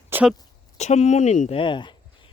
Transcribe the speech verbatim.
첫, 천문인데